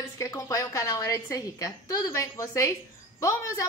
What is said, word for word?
que acompanham o canal Hora de Ser Rica. Tudo bem com vocês? Bom, meus